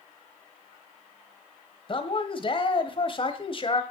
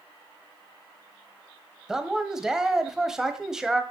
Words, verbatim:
Someone's dead for certain, sure.